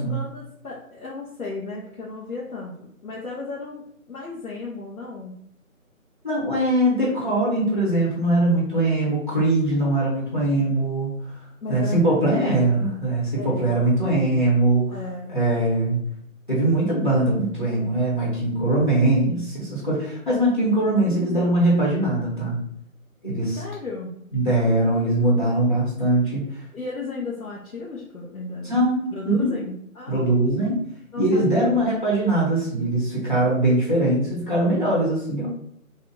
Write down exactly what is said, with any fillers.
bandas, pa- eu não sei, né? Porque eu não via tanto. Mas elas eram mais emo, não? Não, é, The Calling, por exemplo, não era muito emo, Creed não era muito emo, Mas é, era Simple Plan, muito emo. é, Simple Plan É, era muito emo, é. é, teve muita banda muito emo, né? My Chemical Romance, essas coisas. Mas My Chemical Romance eles deram uma repaginada, tá? Eles Sério? deram, eles mudaram bastante. E eles ainda são ativos? Tipo, ainda São, uhum, produzem? Ah, produzem, não e eles deram sabia. uma repaginada, assim, eles ficaram bem diferentes e ficaram melhores, assim, ó.